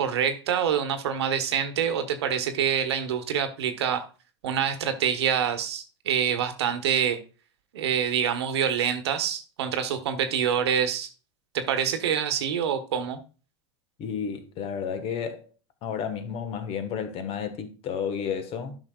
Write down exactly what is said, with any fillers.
correcta o de una forma decente, o te parece que la industria aplica unas estrategias eh, bastante, eh, digamos, violentas contra sus competidores? ¿Te parece que es así o cómo? Y la verdad que ahora mismo, más bien por el tema de TikTok y eso.